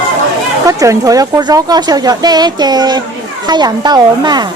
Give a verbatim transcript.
個전초역 고저個小小的嘅太陽道嘛。